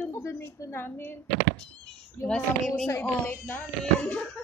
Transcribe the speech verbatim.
Yung donate ko namin. Yung mga pusa i-donate namin.